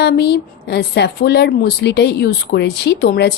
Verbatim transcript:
আমি স্যাফোলার মুসলিটাই ইউজ করেছি। তোমরা